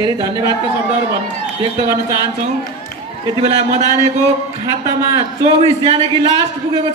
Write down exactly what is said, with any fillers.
धेरै धन्यवादका शब्दहरू भन् व्यक्त गर्न चाहन्छौँ। यति बेला मदानेको खातामा चौबीस यानि कि लास्ट पुगेको